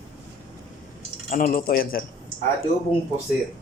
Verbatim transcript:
Anong luto yan, sir? Adobong pusit.